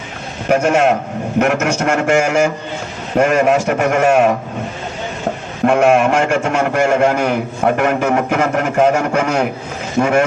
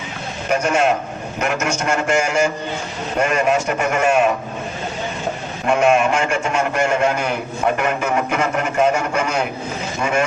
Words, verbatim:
ప్రజల దురదృష్టం అనుకోవాలో లేదా రాష్ట్ర ప్రజల మళ్ళా అమాయకత్వం అనుకోవాలో కానీ అటువంటి ముఖ్యమంత్రిని కాదనుకొని ఈ